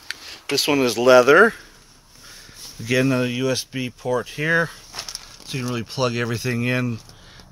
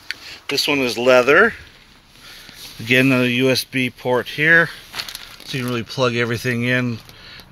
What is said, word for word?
This one is leather. Again, a U S B port here, so you can really plug everything in.